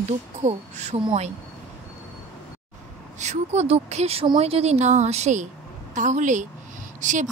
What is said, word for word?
দুঃখ সময়। সুখ ও দুঃখের সময় যদি না আসে তাহলে সে